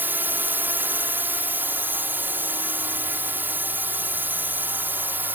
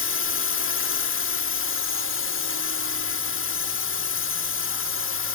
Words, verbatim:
(no speech)